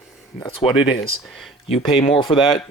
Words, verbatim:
That's what it is. You pay more for that,